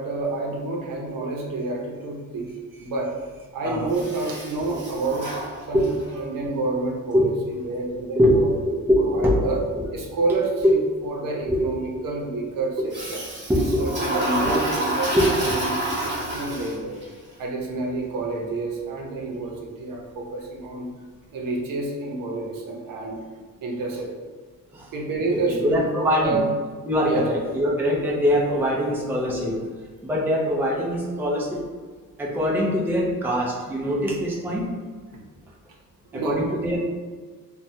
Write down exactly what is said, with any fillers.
uh, I do not have knowledge related to this. But I know uh, know about some Indian government policy where they pro- provide a scholarship for the economical weaker section, especially small businesses and skilled labor. Additionally, colleges and the university are focusing on research innovation and internship, preparing the They are student for the providing, you are yeah. correct, you are correct that they are providing scholarship, but they are providing scholarship according to their caste. You notice this point? No, According to their